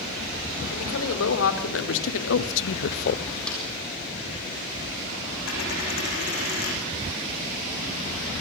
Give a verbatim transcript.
Becoming a Mohawk, the members took an oath to be hurtful.